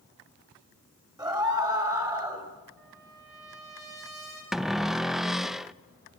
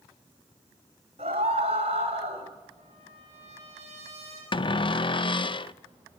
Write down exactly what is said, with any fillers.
(no speech)